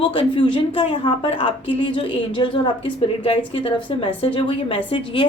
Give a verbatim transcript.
वो कन्फ्यूजन का यहाँ पर आपके लिए जो एंजल्स और आपके स्पिरिट गाइड्स की तरफ से मैसेज है वो ये मैसेज ये